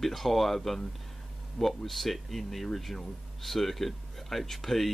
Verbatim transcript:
bit higher than what was set in the original circuit. H P